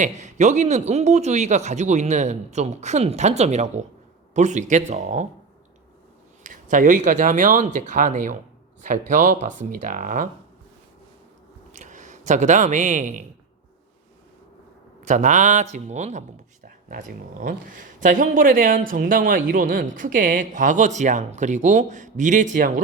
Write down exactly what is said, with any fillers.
여기 있는 응보주의가 가지고 있는 좀 큰 단점이라고 볼 수 있겠죠. 자, 여기까지 하면 이제 가 내용 살펴봤습니다. 자, 그 다음에 자, 나 지문 한번 봅시다. 나 지문. 자, 형벌에 대한 정당화 이론은 크게 과거 지향 그리고 미래 지향으로